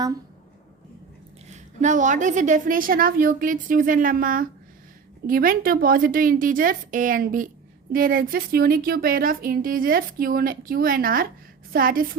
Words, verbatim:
Now what is the definition of Euclid's chosen lemma? Given two positive integers a and b, there exists unique pair of integers q, q and r satisfy